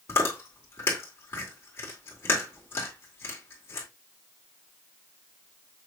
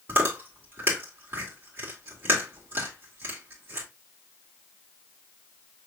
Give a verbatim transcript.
(no speech)